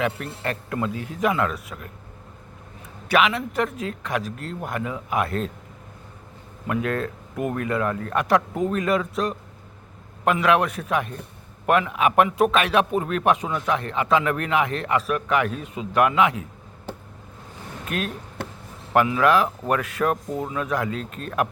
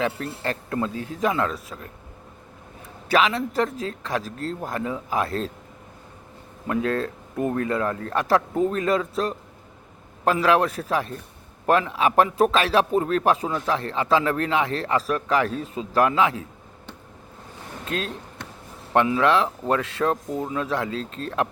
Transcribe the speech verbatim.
Scrapping ॲक्टमध्येही जाणारच सगळे. त्यानंतर जी खाजगी वाहनं आहेत म्हणजे टू व्हीलर आली. आता टू व्हीलरचं पंधरा वर्षाचं आहे, पण आपण तो कायदा पूर्वीपासूनच आहे, आता नवीन आहे असं काहीसुद्धा नाही की पंधरा वर्ष पूर्ण झाली की